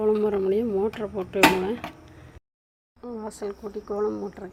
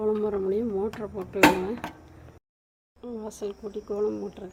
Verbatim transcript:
கோலம் வர முடியும் மோட்டரை போட்டு வாசல் கூட்டி கோலம் போட்டுருக்கு.